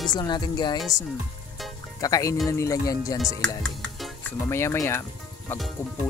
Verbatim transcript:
Ilis lang natin guys. Kakainin na nila yan dyan sa ilalim. So mamaya maya magkukumpulan